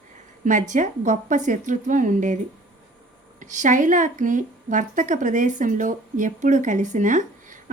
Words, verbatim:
మధ్య గొప్ప శత్రుత్వం ఉండేది. షైలాక్ని వర్తక ప్రదేశంలో ఎప్పుడు కలిసినా